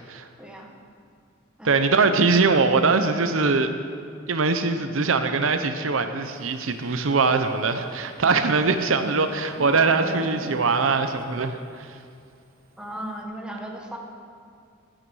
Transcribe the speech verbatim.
对呀、啊。对你倒是提醒我，我当时就是一门心思只想着跟他一起去晚自习，一起读书啊什么的，他可能就想着说我带他出去一起玩啊什么的。啊，你们两个都放。